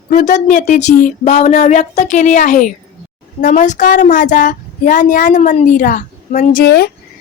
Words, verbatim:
कृतज्ञतेची भावना व्यक्त केली आहे. नमस्कार माझा या ज्ञान मंदिरा म्हणजे